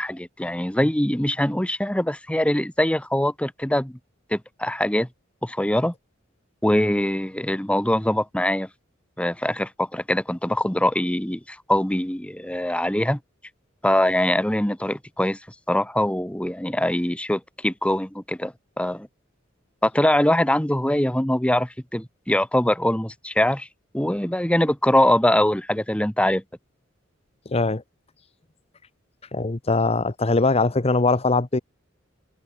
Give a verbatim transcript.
حاجات يعني زي مش هنقول شعر، بس هي رل- زي خواطر كده، بتبقى حاجات قصيرة. والموضوع ظبط معايا في, في آخر فترة كده، كنت باخد رأي صحابي آه، عليها. فيعني قالوا لي إن طريقتي كويسة الصراحة، ويعني I should keep going وكده. ف- فطلع الواحد عنده هواية، هو إنه بيعرف يكتب، يعتبر almost شعر، وبقى جانب القراءة بقى والحاجات اللي أنت عارفها. يعني يعني انت انت خلي بالك على فكره، انا بعرف العب